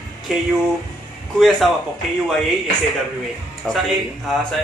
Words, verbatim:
K U Kuya Sawa po, K U Y A S A W A. Okay. Sa, uh, sa